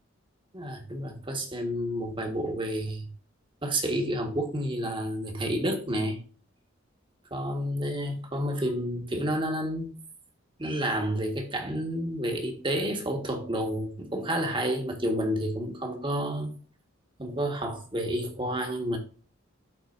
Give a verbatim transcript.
À, đúng rồi, có xem một vài bộ về bác sĩ kiểu Hàn Quốc như là người thầy Đức nè, có có mấy phim kiểu nó nó nó nó làm về cái cảnh về y tế phẫu thuật đồ cũng khá là hay, mặc dù mình thì cũng không có không có học về y khoa, nhưng mình